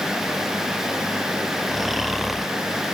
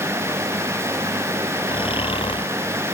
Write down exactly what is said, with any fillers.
(no speech)